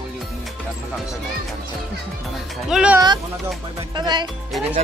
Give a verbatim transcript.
Muluk. Bye bye.